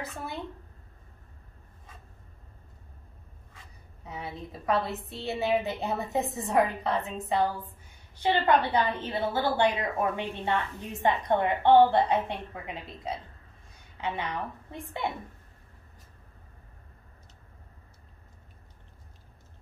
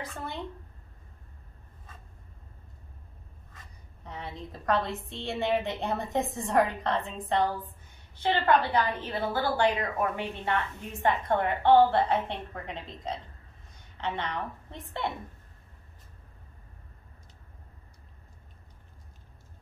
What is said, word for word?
personally. And you can probably see in there the amethyst is already causing cells. Should have probably gone even a little lighter or maybe not use that color at all, but I think we're gonna be good. And now we spin.